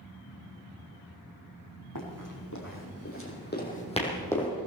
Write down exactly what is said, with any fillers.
(no speech)